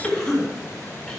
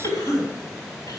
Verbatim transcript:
(no speech)